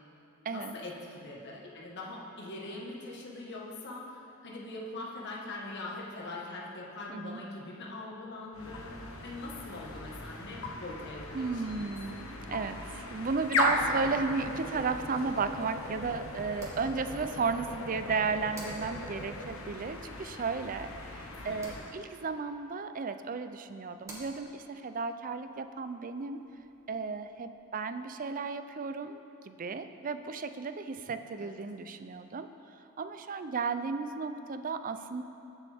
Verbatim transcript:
Nasıl Evet. etkiledi? Hani, daha ileriye mi taşıdı yoksa, hani, bu yapılan fedakârlığı "Ya, hep fedakârlık yapar Hı mı bana?" hı. gibi mi algılandı? Hani, nasıl oldu mesela? Ne boyuta evrildi Hımm. işler? Evet. Bunu biraz, böyle, hani, iki taraftan da bakmak ya da, eee, öncesi ve sonrası diye değerlendirmem gerekebilir. Çünkü şöyle, eee, ilk zamanda evet, öyle düşünüyordum. Diyordum ki, işte, "Fedakârlık yapan benim, eee, hep ben bir şeyler yapıyorum." gibi ve bu şekilde de hissettirildiğini Evet. düşünüyordum. Ama şu an geldiğimiz noktada aslın